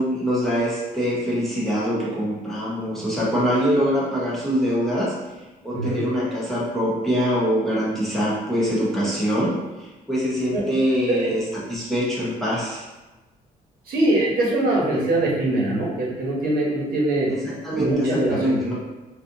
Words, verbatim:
nos da este, felicidad lo que compramos. O sea, cuando alguien logra pagar sus deudas o tener una casa propia o garantizar pues educación, pues se siente satisfecho, en paz. Sí, eh, que es una felicidad efímera, ¿no? Que, que no tiene, no tiene Exactamente, mucha duración. exactamente, ¿no?